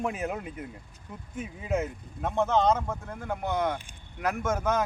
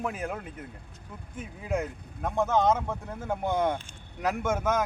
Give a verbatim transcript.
மணி அளவு நிற்குதுங்க, சுற்றி வீடாயிருச்சு. நம்ம தான் ஆரம்பத்துலேருந்து நம்ம நண்பர் தான்